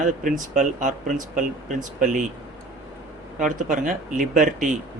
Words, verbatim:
அது principal R principal பிரின்சிபலி. அடுத்து பாருங்கள் லிபர்ட்டி